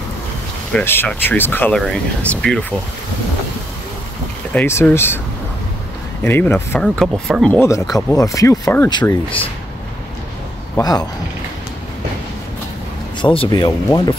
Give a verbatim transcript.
Look at that chartreuse coloring. It's beautiful. Acers. And even a fern, couple fern, more than a couple, a few fern trees. Wow. Those would be a wonderful